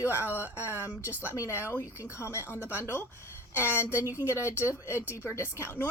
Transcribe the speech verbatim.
I'll um, just let me know. You can comment on the bundle, and then you can get a, di a deeper discount.